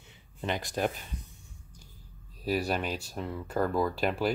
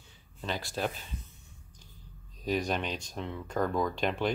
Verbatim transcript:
The next step is I made some cardboard templates.